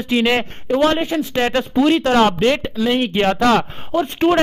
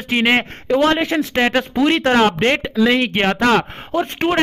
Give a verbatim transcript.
ने evaluation status पूरी तरह अपडेट नहीं किया था और स्टूडेंट